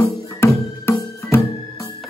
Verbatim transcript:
(no speech)